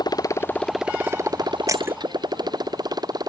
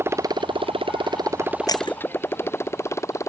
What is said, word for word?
(no speech)